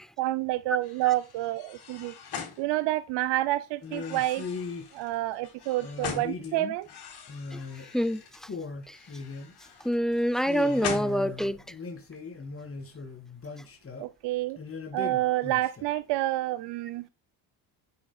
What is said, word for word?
sound like a vlog uh, series. You know that Maharashtra trip Uh, vibes three uh, episodes uh, uh, one to medium, seven. uh, Hmm. four medium, Hmm, I don't and know one about it. lengthy, and one is sort of bunched up, Okay. and then a big Uh, last bunched up. night, uh, mm